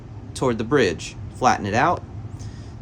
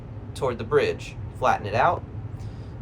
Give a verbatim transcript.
toward the bridge. Flatten it out.